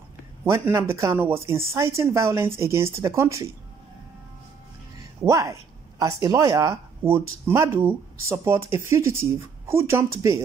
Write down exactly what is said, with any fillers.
when Nnamdi Kanu was inciting violence against the country. Why, as a lawyer, would Madu support a fugitive who jumped bail